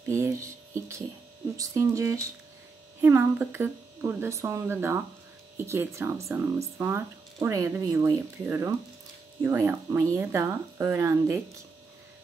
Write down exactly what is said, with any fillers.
bir, iki, üç zincir. Hemen bakın burada sonda da ikili trabzanımız var. Oraya da bir yuva yapıyorum. Yuva yapmayı da öğrendik.